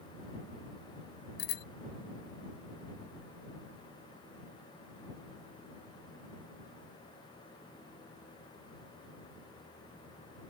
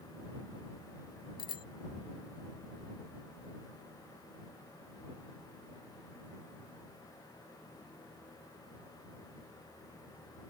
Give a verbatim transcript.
(no speech)